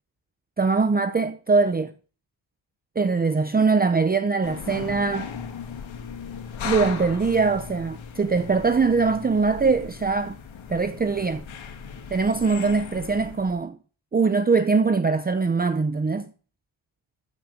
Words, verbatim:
Tomamos mate todo el día. En el desayuno, en la merienda, en la cena, durante el día. O sea, si te despertás y no te tomaste un mate, ya perdiste el día. Tenemos un montón de expresiones como, uy, no tuve tiempo ni para hacerme un mate, ¿entendés?